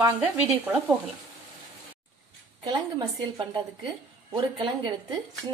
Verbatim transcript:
வாங்க வீடியோக்குள்ள போகலாம். கிழங்கு மசியல் பண்றதுக்கு ஒரு கிழங்கு எடுத்து